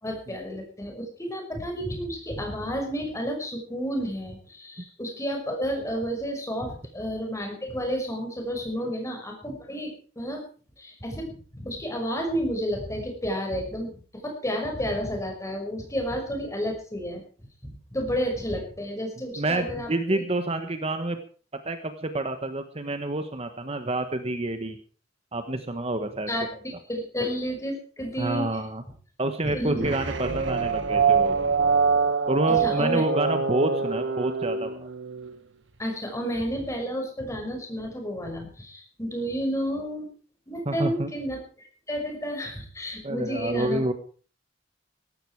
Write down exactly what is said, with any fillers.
बहुत प्यारे लगते हैं। उसकी ना पता नहीं क्यों उसकी आवाज़ में एक अलग सुकून है। उसके आप अगर अ, वैसे सॉफ्ट अ, रोमांटिक वाले सॉन्ग्स अगर सुनोगे ना आपको बड़ी मतलब ऐसे उसकी आवाज़ में मुझे लगता है कि प्यार है एकदम। बहुत प्यारा-प्यारा सा गाता है वो, उसकी आवाज़ थोड़ी अलग सी है, तो बड़े अच्छे लगते हैं। जैसे मैं उसका अगर आप दिलजीत दोसांझ के गानों में पता है कब से पड़ा था, जब से मैंने वो सुना था ना, रात दी गेड़ी। आपने सुना होगा शायद वो गाना। कार्तिक कल रिस्क दी। हाँ, अब उसे मेरे को उसके गाने पसंद आने लग गए थे वो। और अच्छा वो और मैंने मैं वो गाना बहुत सुना है, बहुत ज्यादा बार। अच्छा और मैंने पहला उसका गाना सुना था वो वाला, डू यू नो मैं तेन के ना करता। अरे मुझे ये यार वो भी गाना